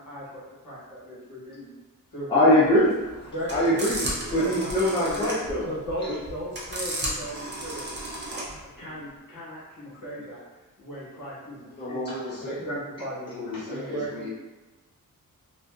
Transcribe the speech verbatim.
I agree. I agree. But he's still not right though. But those, those spirits can, can actually say that when Christ is exemplified in the